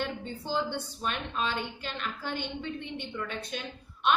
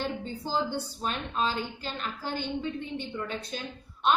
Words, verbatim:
before this one, or it can occur in between the production,